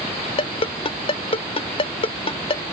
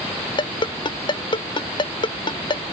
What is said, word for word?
(no speech)